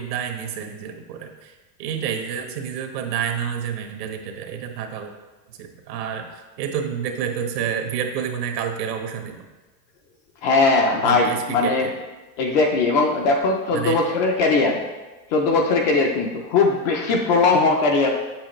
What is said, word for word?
দায় নিছে নিজের উপরে, এইটাই যে হচ্ছে নিজের উপর দায় নেওয়া যে মেন্টালিটিটা এটা থাকা উচিত। আর এই তো দেখলে তো হচ্ছে বিরাট কোহলি মনে হয় কালকের অবসর নিল। হ্যাঁ ভাই মানে এক্স্যাক্টলি, এবং দেখো চোদ্দ বছরের ক্যারিয়ার, চোদ্দ বছরের ক্যারিয়ার কিন্তু খুব বেশি প্রলং হওয়া ক্যারিয়ার